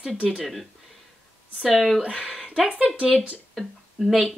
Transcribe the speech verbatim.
Dexter didn't. So Dexter did make